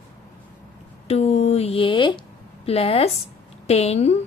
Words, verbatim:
two a plus ten